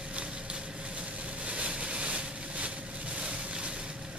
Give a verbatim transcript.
(no speech)